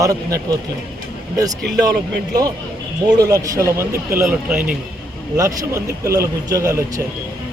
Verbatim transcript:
భారత్ నెట్వర్క్లో అంటే స్కిల్ డెవలప్మెంట్లో మూడు లక్షల మంది పిల్లల ట్రైనింగ్, లక్ష మంది పిల్లలకు ఉద్యోగాలు వచ్చాయి.